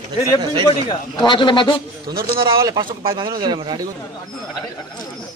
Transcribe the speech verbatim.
మధు తొందర తొందర రావాలి ఫస్ట్ పది మంది